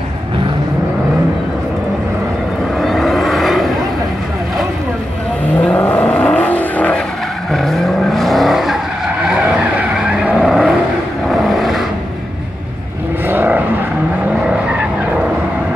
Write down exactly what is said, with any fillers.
(no speech)